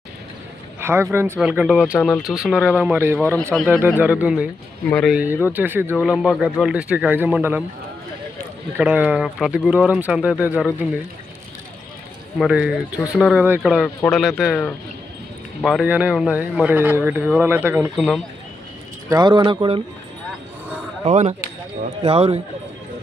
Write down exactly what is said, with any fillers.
Hi friends, welcome to the channel. చూస్తున్నారు కదా, మరి ఈ వారం సంత అయితే జరుగుతుంది. మరి ఇది వచ్చేసి జోగులాంబ గద్వాల్ డిస్టిక్ ఐజ మండలం. ఇక్కడ ప్రతి గురువారం సంత అయితే జరుగుతుంది. మరి చూస్తున్నారు కదా, ఇక్కడ కోడలు అయితే భారీగానే ఉన్నాయి. మరి వీటి వివరాలు అయితే కనుక్కుందాం. ఎవరు అన్నా కోడలు? అవనా ఎవరు?